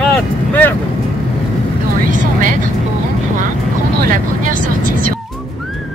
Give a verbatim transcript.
Ah, merde! Dans huit cents mètres, au rond-point, prendre la première sortie sur...